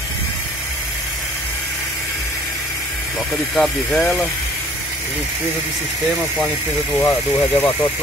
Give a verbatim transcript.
Troca de cabo de vela, limpeza do sistema com a limpeza do, do reservatório.